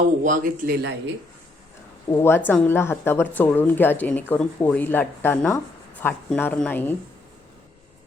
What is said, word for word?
ओवा घेतलेला आहे. ओवा चांगला हातावर चोळून घ्या जेणेकरून पोळी लाटताना फाटणार नाही.